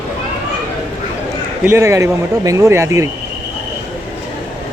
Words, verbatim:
ಇಲ್ಲಿರೋ ಗಾಡಿ ಬಂದ್ಬಿಟ್ಟು ಬೆಂಗಳೂರು ಯಾದಗಿರಿ.